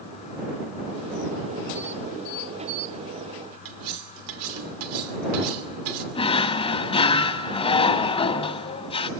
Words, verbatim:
(no speech)